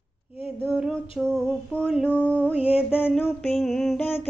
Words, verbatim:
ఎదురు చూపులు ఎదను పిండగ